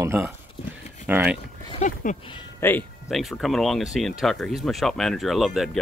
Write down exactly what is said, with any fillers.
Huh? All right. Hey, thanks for coming along and seeing Tucker. He's my shop manager. I love that guy.